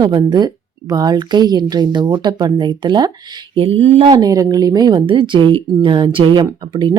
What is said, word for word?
வந்து வாழ்க்கை என்ற இந்த ஓட்டப்பந்தயத்தில் எல்லா நேரங்களையுமே வந்து ஜெய் ஜெயம் அப்படின்னு